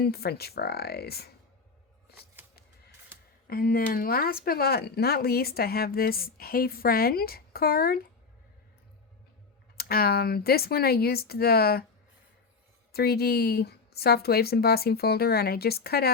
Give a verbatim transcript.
and French fries. And then last but not least, I have this Hey Friend card. Um, this one I used the three D Soft Waves embossing folder, and I just cut out